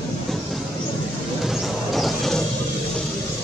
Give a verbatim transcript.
(no speech)